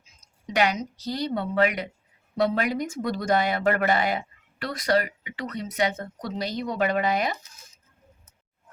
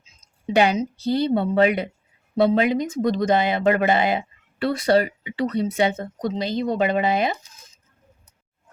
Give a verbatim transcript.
Then he mumbled. Mumbled means बुदबुदाया, बड़बड़ाया. To to himself, खुद में ही वो बड़बड़ाया.